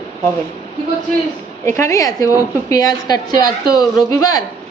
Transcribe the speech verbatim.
হবে। কি করছিস? এখানেই আছে, ও একটু পেঁয়াজ কাটছে, আজ তো রবিবার।